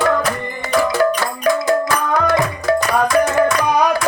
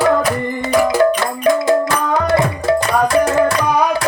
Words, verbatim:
যদি বন্ধু ভাই আশেপাশে